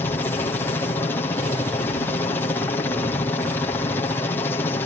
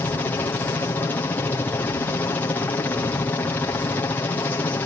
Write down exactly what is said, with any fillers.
(no speech)